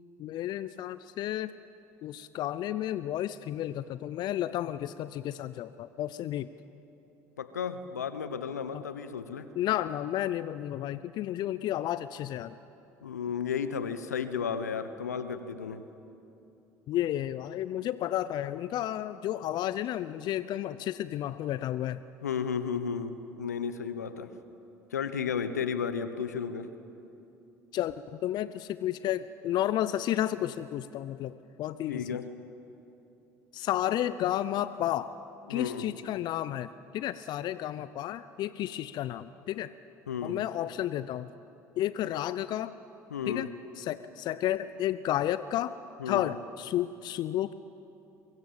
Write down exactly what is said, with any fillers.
मेरे हिसाब से उस गाने में वॉइस फीमेल का था, तो मैं लता मंगेशकर जी के साथ जाऊंगा, ऑप्शन बी। पक्का? बाद में बदलना मत, अभी सोच ले। ना ना, मैं नहीं बदलूंगा भाई, क्योंकि मुझे उनकी आवाज अच्छे से याद है। हम्म, यही था भाई, सही जवाब है यार, कमाल कर दी तूने। ये भाई मुझे पता था उनका जो आवाज है ना, मुझे एकदम अच्छे से दिमाग में बैठा हुआ है। हम्म हम्म हम्म हम्म, नहीं नहीं, सही बात है। चल ठीक है भाई, तेरी बारी, अब तू शुरू कर। चल, तो मैं तुझसे पूछ का एक नॉर्मल सा सीधा सा क्वेश्चन पूछता हूँ, मतलब बहुत ही ठीक इजी। है। सारे गा मा पा किस हम्म चीज का नाम है? ठीक है, सारे गा मा पा ये किस चीज का नाम है? ठीक है, और मैं हम्म ऑप्शन देता हूँ। एक राग का, ठीक है, हम्म सेक, सेकंड एक गायक का, थर्ड हम्म सु, सुरों